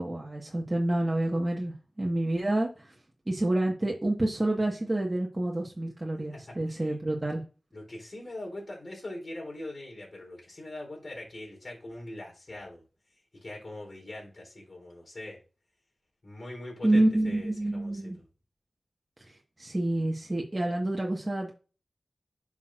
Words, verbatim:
Guau, esos tíos no me la voy a comer en mi vida. Y seguramente un pe- solo pedacito de tener como dos mil calorías. Debe Exacto. ser Y brutal. lo que sí me he dado cuenta, de eso de que era molido no tenía idea, pero lo que sí me he dado cuenta era que le echaban como un glaseado y queda como brillante, así como, no sé, muy, muy potente ese, ese Mm, jamoncito. sí, sí. Y hablando de otra cosa